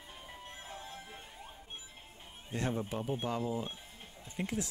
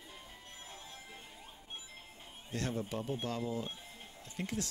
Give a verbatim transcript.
They have a Bubble Bobble. I think this